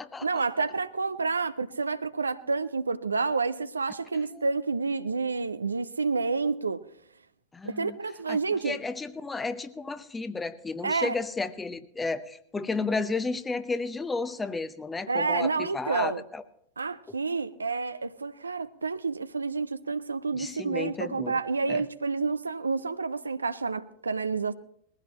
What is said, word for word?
Não, até para comprar, porque você vai procurar tanque em Portugal, aí você só acha aqueles tanques de, de, de cimento. Ah, gente, é, é, tipo uma, é tipo uma fibra aqui, não é. chega a ser aquele... É, porque no Brasil a gente tem aqueles de louça mesmo, né? Como é, a não, privada e então, tal. Aqui, é, eu falei, cara, tanque... De, eu falei, gente, os tanques são tudo de, de cimento. cimento é comprar, e aí, é. tipo, eles não são, não são para você encaixar na canalização.